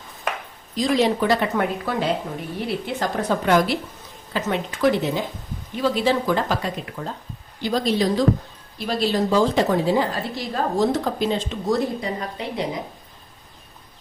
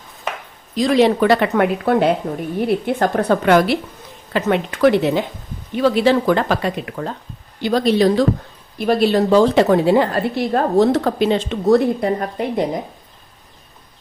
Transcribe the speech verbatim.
ಈರುಳ್ಳಿಯನ್ನು ಕೂಡ ಕಟ್ ಮಾಡಿ ಇಟ್ಕೊಂಡೆ ನೋಡಿ, ಈ ರೀತಿ ಸಪ್ರ ಸಪ್ರವಾಗಿ ಕಟ್ ಮಾಡಿ ಇಟ್ಕೊಂಡಿದ್ದೇನೆ. ಇವಾಗ ಇದನ್ನು ಕೂಡ ಪಕ್ಕಕ್ಕೆ ಇಟ್ಕೊಳ್ಳ. ಇವಾಗ ಇಲ್ಲೊಂದು ಇವಾಗ ಇಲ್ಲೊಂದು ಬೌಲ್ ತಗೊಂಡಿದ್ದೇನೆ. ಅದಕ್ಕೆ ಈಗ ಒಂದು ಕಪ್ಪಿನಷ್ಟು ಗೋಧಿ ಹಿಟ್ಟನ್ನು ಹಾಕ್ತಾ ಇದ್ದೇನೆ.